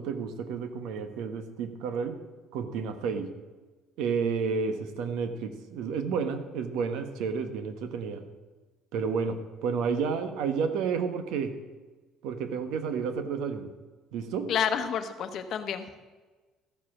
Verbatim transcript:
¿Te gusta que es de comedia, que es de Steve Carell con Tina Fey? Eh, esa está en Netflix. Es, es buena, es buena, es chévere, es bien entretenida. Pero bueno, bueno, ahí ya, ahí ya te dejo porque, porque tengo que salir a hacer desayuno. ¿Listo? Claro, por supuesto, yo también.